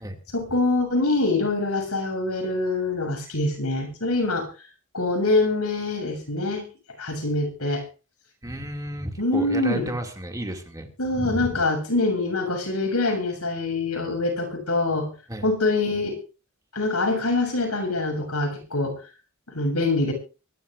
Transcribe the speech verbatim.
ええ。そこに色々野菜を植えるのが好きですね。それ今ごねんめですね、始めて。うーん、う結構やられてーん。ますね。いいですね。そう、なんか常に、ま、ごしゅるいぐらいの野菜を植えとくと、はい。ほんとに、あ、なんか、あれ買い忘れたみたいなのとか結構、あの、便利で